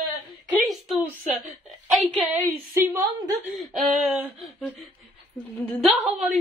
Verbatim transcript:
Christus, a k a. Simon, uh, da har man